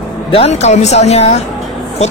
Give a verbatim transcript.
Dan kalau misalnya